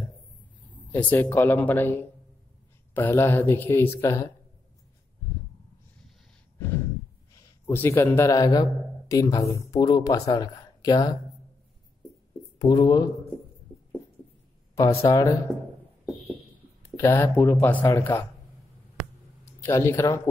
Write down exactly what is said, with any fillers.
ऐसे एक कॉलम बनाइए। पहला है, देखिए इसका है, उसी के अंदर आएगा तीन भाग में पूर्व पाषाण का। क्या? पूर्व पाषाण। क्या है? पूर्व पाषाण का। क्या लिख रहा हूँ?